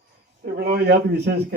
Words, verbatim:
ते म्हणावं यात विशेष